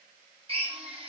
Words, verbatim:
(no speech)